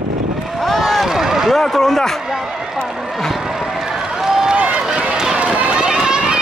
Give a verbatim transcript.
うわ、転んだ。